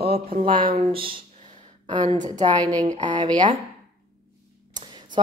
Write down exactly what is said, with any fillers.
open lounge and dining area. So